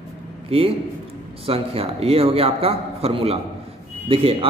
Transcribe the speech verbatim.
की संख्या। ये हो गया आपका फॉर्मूला। देखिए